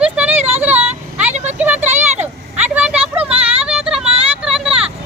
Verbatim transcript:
ఈ రోజులో ఆయన ముఖ్యమంత్రి అయ్యాడు. అటువంటి అప్పుడు మా ఆవేదన, మా ఆక్రందన